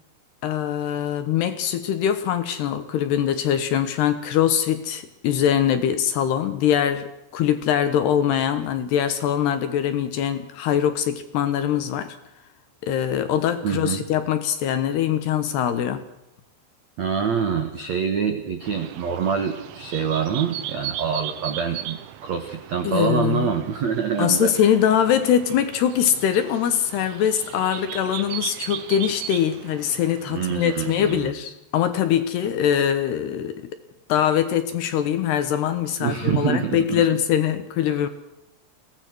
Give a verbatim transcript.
Eee, Mac Studio Functional kulübünde çalışıyorum. Şu an CrossFit üzerine bir salon. Diğer kulüplerde olmayan, hani diğer salonlarda göremeyeceğin Hyrox ekipmanlarımız var. Eee, o da Hı hı. CrossFit yapmak isteyenlere imkan sağlıyor. Ha, şeydi peki normal şey var mı? Yani ağırlık. Ha, ben CrossFit'ten falan anlamam. Aslında seni davet etmek çok isterim ama serbest ağırlık alanımız çok geniş değil. Hani seni tatmin Hmm. etmeyebilir. Ama tabii ki eee, davet etmiş olayım. Her zaman misafirim olarak beklerim seni kulübüm.